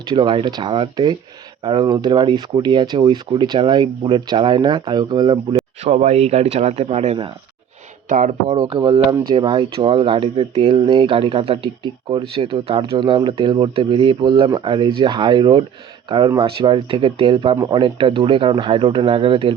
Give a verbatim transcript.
ছিল, গাড়িটা চালাতে, কারণ ওদের বাড়ি স্কুটি আছে, ওই স্কুটি চালায়, বুলেট চালায় না। তাই ওকে বললাম বুলেট সবাই এই গাড়ি চালাতে পারে না। তারপর ওকে বললাম যে ভাই চল, গাড়িতে তেল নেই, গাড়ি কাঁটা টিকটিক করছে। তো তার জন্য আমরা তেল ভরতে বেরিয়ে পড়লাম। আর এই যে হাই রোড, কারণ মাসি বাড়ির থেকে তেল পাম্প অনেকটা দূরে, কারণ হাই রোডে না গেলে তেল